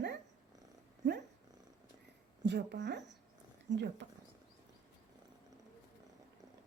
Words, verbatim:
ना हं? झोपा झोपा